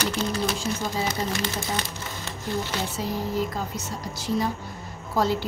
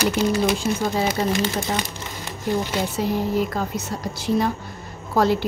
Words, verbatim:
लेकिन लोशंस वगैरह का नहीं पता कि वो कैसे हैं। ये काफ़ी अच्छी ना क्वालिटी